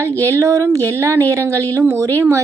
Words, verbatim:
எல்லோரும் எல்லா நேரங்களிலும் ஒரே மாதிரி